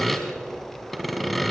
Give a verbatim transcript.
(no speech)